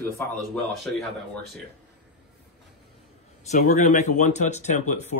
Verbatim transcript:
the file as well. I'll show you how that works here. So we're going to make a one-touch template for